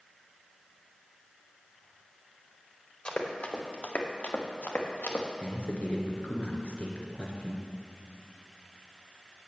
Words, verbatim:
Saya berdiri bergumam di dekat parkiran.